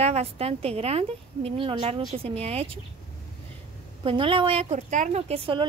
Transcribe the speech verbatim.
Está bastante grande, miren lo largo que se me ha hecho. Pues no la voy a cortar, no, que solo